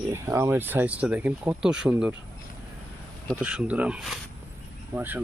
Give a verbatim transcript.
আমের সাইজটা দেখেন কত সুন্দর, কত সুন্দর আম মাশাআল্লাহ।